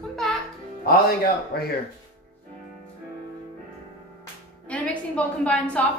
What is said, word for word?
Come back. I'll hang out right here. In a mixing bowl, combine soft